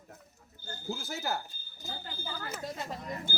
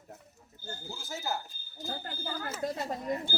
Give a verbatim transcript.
পুরো সেইটা